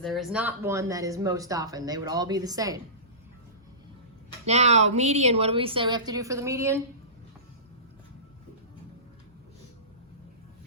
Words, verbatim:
There is not one that is most often. They would all be the same. Now, median, what do we say we have to do for the median?